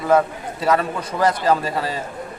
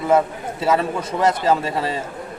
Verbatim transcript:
থেকে আরম্ভ করে সবাই আজকে আমাদের এখানে